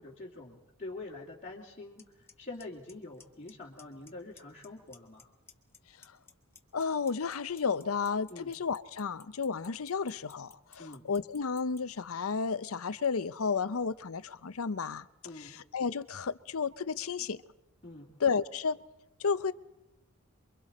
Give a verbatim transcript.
有这种对未来的担心，现在已经有影响到您的日常生活了吗？呃，我觉得还是有的，特别嗯是晚上，就晚上睡觉的时候，嗯我经常就小孩小孩睡了以后，然后我躺在床上吧，嗯哎呀，就特就特别清醒，嗯对，就是就会